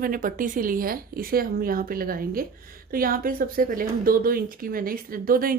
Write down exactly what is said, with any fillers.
मैंने पट्टी सी ली है, इसे हम यहाँ पे लगाएंगे। तो यहाँ पे सबसे पहले हम दो दो इंच की मैंने इस तरह दो दो इंच